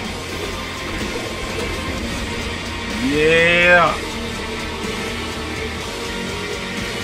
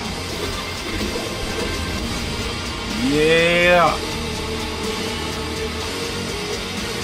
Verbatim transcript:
Yeah!